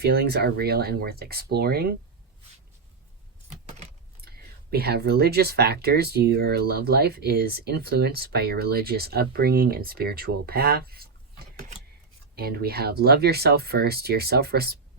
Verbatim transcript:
Feelings are real and worth exploring. We have religious factors. Your love life is influenced by your religious upbringing and spiritual path. And we have love yourself first. Your self-respect